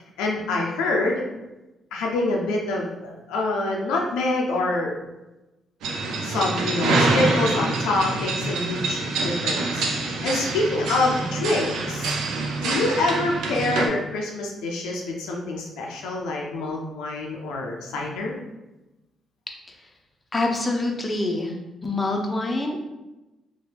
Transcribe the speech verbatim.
And I heard adding a bit of uh, nutmeg or some, you know, sprinkles on top makes a huge difference. And speaking of drinks, do you ever pair your Christmas dishes with something special like mulled wine or cider? Absolutely. Mulled wine